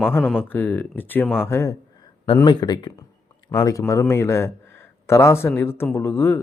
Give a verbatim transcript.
நமக்கு நிச்சயமாக நன்மை கிடைக்கும். நாளைக்கு மறுமையில் தராசை நிறுத்தும் பொழுது